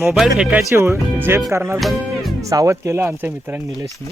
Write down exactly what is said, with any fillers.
Mobile फेकायची झेप करणार पण सावध केलं आमच्या मित्रांनी निलेशने.